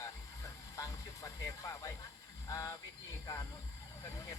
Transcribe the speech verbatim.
ตั้งชุดบัตรเทปป้าไว้วิธีการเพิ่นเฮ็ด